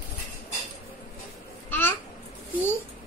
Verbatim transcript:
A, B,